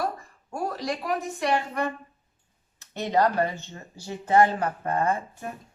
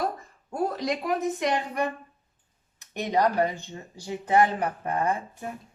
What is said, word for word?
ou les conserves. Et là, ben, je j'étale ma pâte.